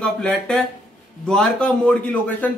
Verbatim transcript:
का फ्लैट है, द्वारका मोड़ की लोकेशन